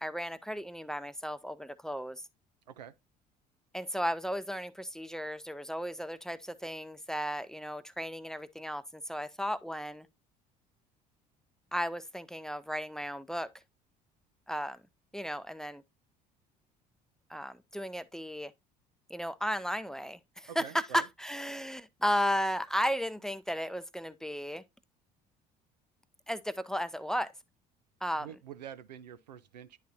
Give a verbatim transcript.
I ran a credit union by myself, open to close. Okay. And so I was always learning procedures. There was always other types of things that, you know, training and everything else. And so I thought when I was thinking of writing my own book, um, you know, and then um, doing it the, you know, online way, Okay. Right. uh, I didn't think that it was going to be as difficult as it was. Um, Would, would that have been your first venture?